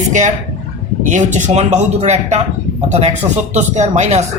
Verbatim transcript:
square, এ হচ্ছে সমান বাহু দুটোর একটা, অর্থাৎ একশো সত্তর স্কোয়ার মাইনাস